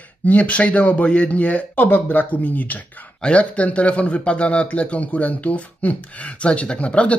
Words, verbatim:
Nie przejdę obojętnie obok braku mini jacka. A jak ten telefon wypada na tle konkurentów? Hm, słuchajcie, tak naprawdę